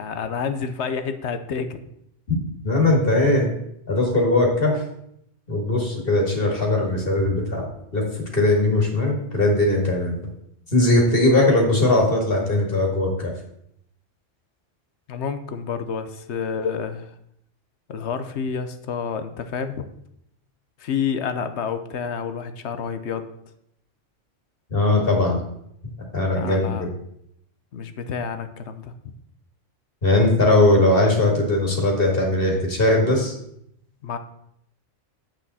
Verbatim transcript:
انا هنزل في اي حته هتاكل. انما انت ايه، هتدخل جوه الكهف وتبص كده، تشيل الحجر اللي سند البتاع، لفت كده يمين وشمال، تلاقي الدنيا تمام. تنزل تجيب اكلك بسرعه وتطلع تاني تقعد جوه الكهف. ممكن برضو، بس آه، الغار فيه يا اسطى انت فاهم، في قلق بقى وبتاع، والواحد شعره هيبيض. اه طبعا، انا لا جامد لا، كده. مش بتاعي انا الكلام ده. يعني انت لو لو عايش وقت الديناصورات دي هتعمل ايه؟ هتتشاهد بس؟ مع